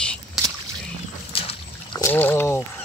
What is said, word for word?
Oh.